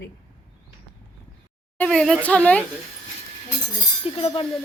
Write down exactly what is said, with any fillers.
मेहनत चालू आहे तिकडे पडलेलं